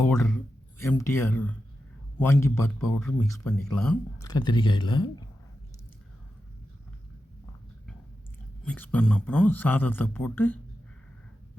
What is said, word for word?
Powder MTR vangibath powder mix பண்ணிக்கலாம். கத்திரிக்காயில் mix பண்ண அப்புறம் சாதத்தை போட்டு